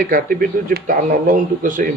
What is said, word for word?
K T B itu ciptaan Allah untuk keseimbangan